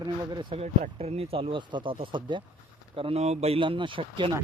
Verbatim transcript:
वगैरे सगळे ट्रॅक्टरनी चालू असतात आता सध्या, कारण बैलांना शक्य नाही